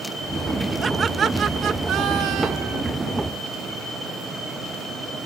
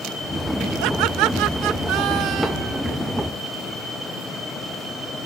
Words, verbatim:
(no speech)